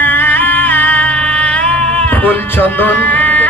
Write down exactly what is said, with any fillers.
ফুল চন্দন